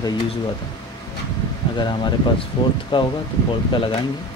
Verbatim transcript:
Use हुआ था। अगर हमारे पास फोर्थ का होगा तो फोर्थ का लगाएंगे।